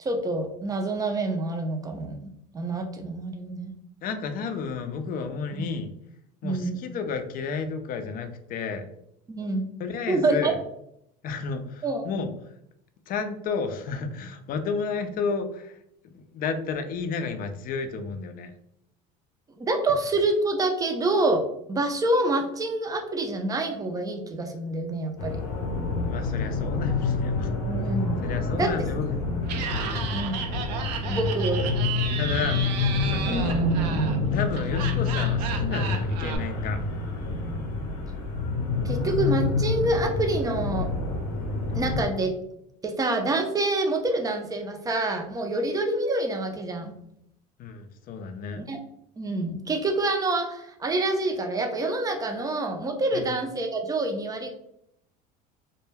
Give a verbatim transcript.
ちょっと謎な面もあるのかもなっていうのもあるよね。なんか多分僕が思うに、もう好きとか嫌いとかじゃなくて、うん、とりあえずあの、うん、もうちゃんとまともな人だったらいいなが今強いと思うんだよね。だとするとだけど場所をマッチングアプリじゃない方がいい気がするんだよね、やっぱり。まあそりゃそうだよね。うん、そりゃそうなんですよ。僕、ただ多分よしこさんは好きなんだよ、イケメンが。結局マッチングアプリの中でってさ、男性モテる男性はさ、もうよりどりみどりなわけじゃん。うん、そうだね。ね、うん、結局あのあれらしいから、やっぱ世の中のモテる男性が上位に割